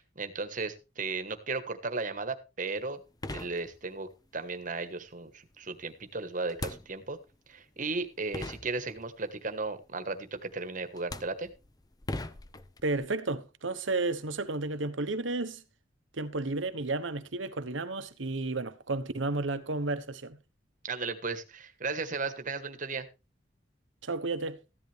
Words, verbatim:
Entonces, este, no quiero cortar la llamada, pero les tengo también a ellos un- su, su tiempito, les voy a dedicar su tiempo. Y eh, si quieres, seguimos platicando al ratito que termine de jugar. ¿Te late? Perfecto. Entonces, no sé, cuando tenga tiempo libres, tiempo libre, me llama, me escribe, coordinamos y bueno, continuamos la conversación. Ándale, pues. Gracias, Sebas, que tengas bonito día. Chao, cuídate.